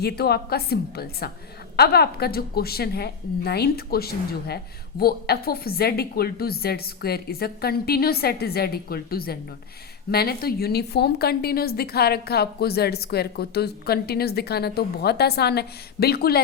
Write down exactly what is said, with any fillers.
ये तो आपका सिंपल सा। अब आपका जो क्वेश्चन है नाइन्थ क्वेश्चन जो है वो F of Z equal to Z square is a continuous at Z equal to Z not. मैंने तो यूनिफॉर्म कंटिन्यूस दिखा रखा आपको जेड स्क्वायर को, तो कंटिन्यूस दिखाना तो बहुत आसान है, बिल्कुल